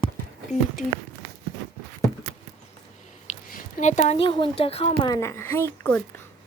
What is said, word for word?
ในตอนที่คุณจะเข้ามาน่ะให้กด